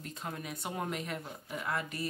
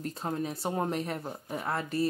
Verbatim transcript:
be coming in. Someone may have an idea